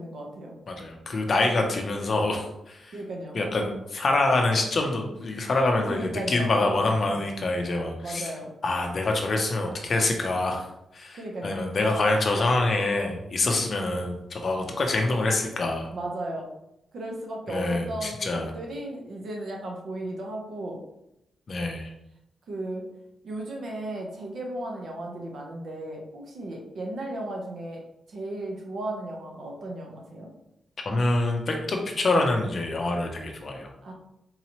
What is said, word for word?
것 같아요. 맞아요. 그 나이가 들면서 그러니까요. 약간 살아가는 시점도 살아가면서 이제 느끼는 그러니까요. 바가 워낙 많으니까 이제 막, 맞아요. 아, 내가 저랬으면 어떻게 했을까? 아니면 그러니까요. 내가 과연 저 상황에 있었으면 저거하고 똑같이 행동을 했을까? 맞아요. 그럴 수밖에 네, 없었던 진짜. 것들이 이제는 약간 보이기도 하고, 네. 그 요즘에 재개봉하는 영화들이 많은데 혹시 옛날 영화 중에 제일 좋아하는 영화가 어떤 영화세요? 저는 백투퓨처라는 이제 영화를 되게 좋아해요. 아,